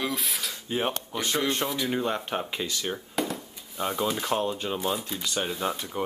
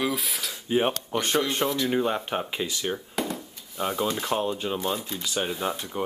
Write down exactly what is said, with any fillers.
Oofed. Yep. Well, show, show them your new laptop case here. Uh, going to college in a month, you decided not to go